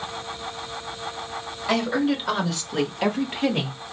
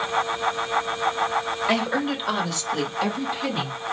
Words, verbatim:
I have earned it honestly, every penny.